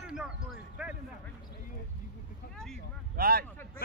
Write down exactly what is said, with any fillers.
Right.